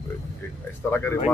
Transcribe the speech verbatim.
esta la que